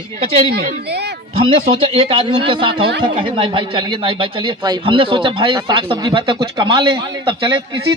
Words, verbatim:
कचहरी में। तो हमने सोचा एक आदमी उनके साथ और था, कहे नहीं भाई चलिए, नहीं भाई चलिए। हमने सोचा भाई साग सब्जी भर कर कुछ कमा लें तब चले। किसी